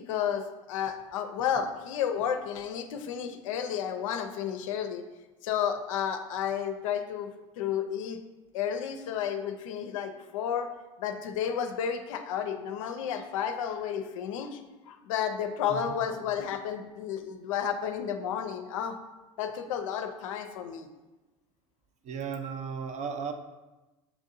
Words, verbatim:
because uh, uh, well, here working I need to finish early. I want to finish early, so uh, I try to to eat early so I would finish like four. But today was very chaotic. Normally at five I already finish, but the problem was what happened. What happened in the morning? Oh, that took a lot of time for me. Yeah, no,